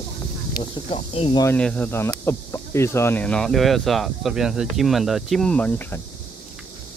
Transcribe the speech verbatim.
我是刚我那是到了二百一十二年了，六月十号，这边是金门的金门城。